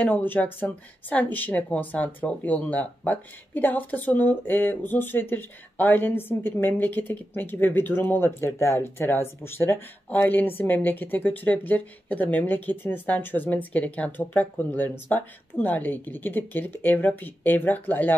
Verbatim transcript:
olacaksın. Sen işine konsantre ol, yoluna bak. Bir de hafta sonu e, uzun süredir ailenizin bir memlekete gitme gibi bir durum olabilir değerli terazi burçları. Ailenizi memlekete götürebilir ya da memleketinizden çözmeniz gereken toprak konularınız var. Bunlarla ilgili gidip gelip evrak, evrakla alakalı